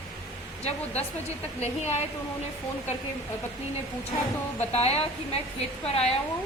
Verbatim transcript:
जब वो दस बजे तक नहीं आए तो उन्होंने फ़ोन करके पत्नी ने पूछा तो बताया कि मैं खेत पर आया हुआ हूँ।